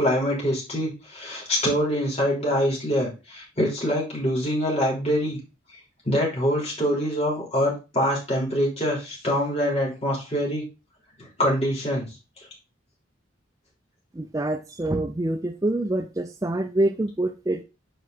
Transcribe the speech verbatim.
climate history stored inside the ice layer. It's like losing a library that holds stories of Earth's past temperature, storms, and atmospheric conditions. That's uh, beautiful, but a sad way to put it.